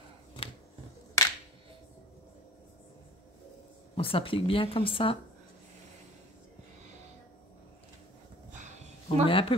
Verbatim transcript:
On s'applique bien comme ça. On ouais. met un peu